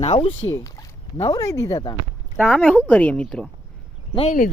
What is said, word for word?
આવું છે નવરાઈ દીધા તા તા અમે શું કરીએ મિત્રો નહીં લીધા